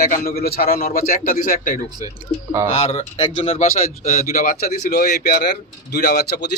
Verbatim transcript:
একান্ন কিলো ছাড়া নর বাচ্চা একটা দিছে, একটাই ঢুকছে। আর একজনের বাসায় দুইটা বাচ্চা দিছিল, এই পেয়ারের দুইটা বাচ্চা পঁচিশ